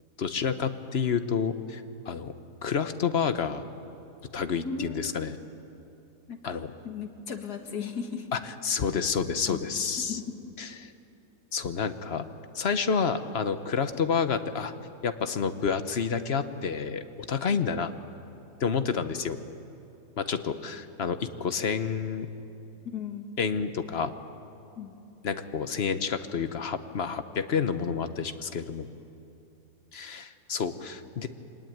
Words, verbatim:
どちらかっていうと、あの、クラフトバーガーの類っていうんですかね。なんか、あの、めっちゃ分厚い。あ、そうです、そうです、そうです。そう、なんか、最初は、あの、クラフトバーガーって、あ、やっぱその分厚いだけあって、お高いんだなって思ってたんですよ。まあちょっと、あの、いっこせんうん。えんとか、うん。なんかこう、せんえん近くというか、は、まあはっぴゃくえんのものもあったりしますけれども。そう。で、